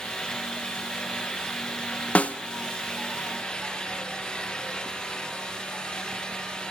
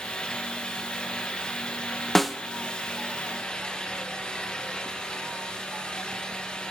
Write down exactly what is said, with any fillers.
(no speech)